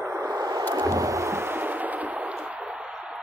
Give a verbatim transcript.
(no speech)